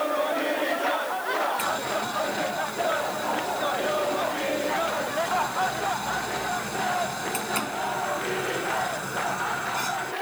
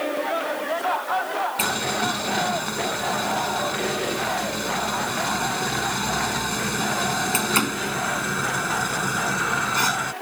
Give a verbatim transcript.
(no speech)